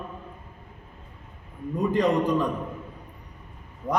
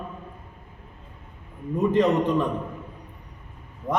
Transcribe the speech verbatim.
లూటీ అవుతున్నది.